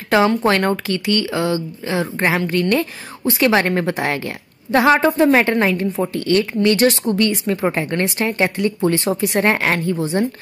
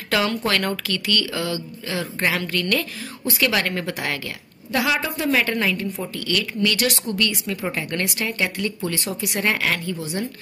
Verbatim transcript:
Term coin out की थी Graham green ने, उसके बारे में बताया गया। The heart of the matter nineteen forty eight, major Scooby इसमें प्रोटैगनिस्ट है, कैथोलिक पुलिस ऑफिसर है एंड ही वाज एन